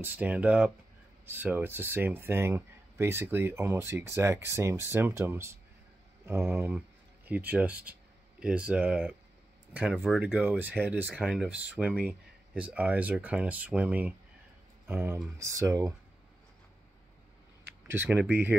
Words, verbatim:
stand up, so it's the same thing, basically almost the exact same symptoms. Um, he just is uh, kind of vertigo, his head is kind of swimmy, his eyes are kind of swimmy. Um, so just going to be here.